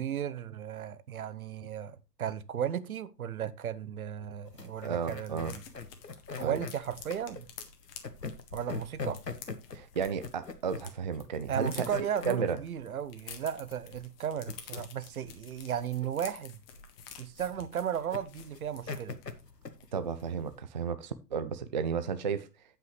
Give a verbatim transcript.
غير آه، يعني آه، كالكواليتي ولا كال آه، ولا اه اه ايوه. كالكواليتي حرفيا ولا الموسيقى. يعني أ- أ- هفهمك، يعني آه، هل الموسيقى تأثير ليها دور الكاميرا. كبير قوي. لا ده الكاميرا بصراحة، بس يعني ان واحد يستخدم كاميرا غلط دي اللي فيها مشكلة. طب هفهمك هفهمك سؤال بس، يعني مثلا شايف